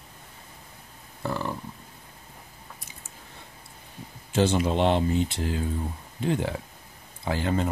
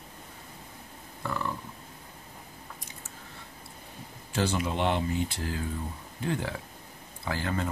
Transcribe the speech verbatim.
um, doesn't allow me to do that. I am in